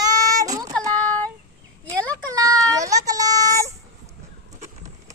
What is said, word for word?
blue color, yellow color, yellow color.